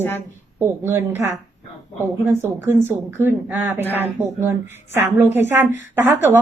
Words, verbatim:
การปลูกเงินค่ะปลูกที่มันสูงขึ้นสูงขึ้นอ่าเป็นการปลูกเงินสามโลเคชันแต่ถ้าเกิดว่า